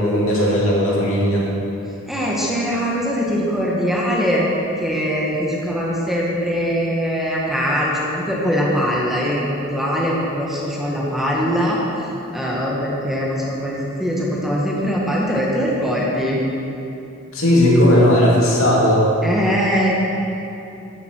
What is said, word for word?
Invece c'è la famiglia. Eh, c'era, non so se ti ricordi Ale, che, che giocavamo sempre a calcio, comunque con la palla. Io ricordo Ale proprio l'associo alla palla, eh, perché faceva qualsiasi, cioè portava sempre la palla, te lo te lo ricordi? Sì, sì, come no, era fissato. Eh,